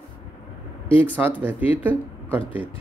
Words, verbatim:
एक साथ व्यतीत करते थे।